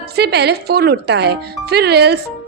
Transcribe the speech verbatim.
सबसे पहले फ़ोन उठता है, फिर रील्स,